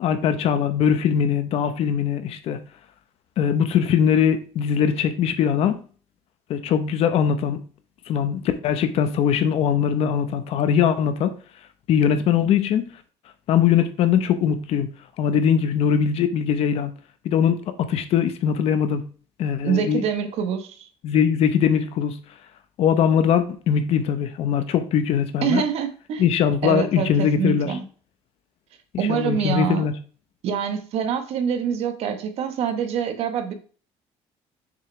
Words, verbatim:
Alper Çağlar, Börü filmini, Dağ filmini işte e, bu tür filmleri, dizileri çekmiş bir adam. Ve çok güzel anlatan, sunan, gerçekten savaşın o anlarını anlatan, tarihi anlatan bir yönetmen olduğu için ben bu yönetmenden çok umutluyum. Ama dediğin gibi Nuri Bilge, Bilge Ceylan, bir de onun atıştığı ismini hatırlayamadım. Ee, Zeki bir Demirkubuz. Ze- Zeki Demirkubuz. O adamlardan ümitliyim tabii. Onlar çok büyük yönetmenler. İnşallah Evet, evet, ülkemize kesinlikle. getirirler. İnşallah Umarım ülkemize ya. getirirler. Yani fena filmlerimiz yok gerçekten. Sadece galiba bir